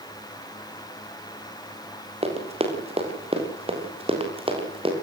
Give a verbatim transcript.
(no speech)